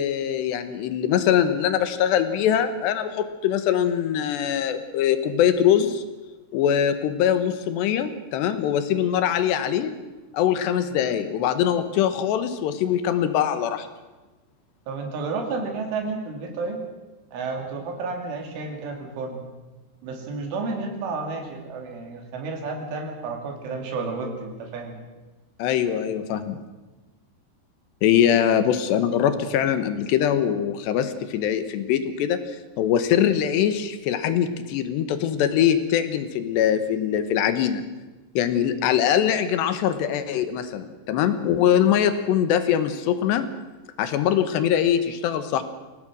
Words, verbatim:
يعني اللي مثلا اللي انا بشتغل بيها، انا بحط مثلا آه، كوبايه رز وكوبايه ونص ميه، تمام، وبسيب النار عاليه عليه اول خمس دقايق وبعدين اوطيها خالص واسيبه يكمل بقى على راحته. طب انت جربت قبل كده تعمل في البيت طيب؟ آه كنت بفكر اعمل عيش شامي كده في الفرن، بس مش ضامن يطلع ناشف أوي، يعني الخميرة ساعات بتعمل حركات كده مش ولا بد، انت فاهم؟ ايوه ايوه فاهم. هي بص، انا جربت فعلا قبل كده وخبزت في العي... في البيت وكده. هو سر العيش في العجن الكتير، ان انت تفضل ايه تعجن في ال... في ال... في العجينه. يعني على الاقل اعجن عشر دقائق مثلا، تمام، والميه تكون دافيه مش سخنه عشان برضو الخميره ايه تشتغل صح.